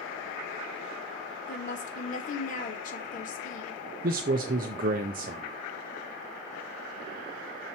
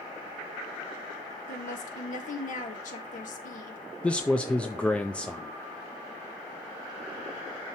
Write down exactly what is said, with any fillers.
There must be nothing now to check their speed. This was his grandson.